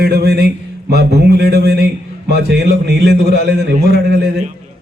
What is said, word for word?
ఏడమైనాయి, మా భూములు ఏడమైనాయి, మా చేనులకు నీళ్ళు ఎందుకు రాలేదని ఎవరు అడగలేదే.